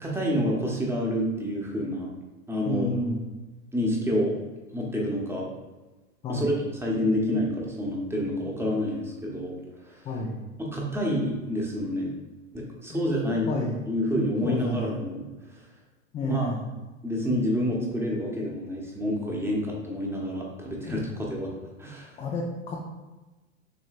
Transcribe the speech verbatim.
硬いのが腰があるっていう風な、あうの、ん。認識を持ってるのか、まあ、そはい。れとも再現できないからそうなってるのかわからないんですけど、はい。まあ、硬いですよね。で、そうじゃないっはい。ていう風に思いながらえも、え、えまあ、え。別に自分も作れるわけでもないし、文句は言えんかと思いながら食べてるとこでは。あれ、か、